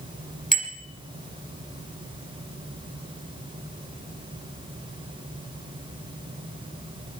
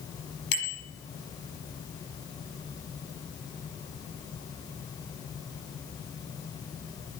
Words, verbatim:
(no speech)